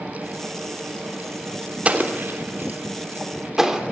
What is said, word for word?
(no speech)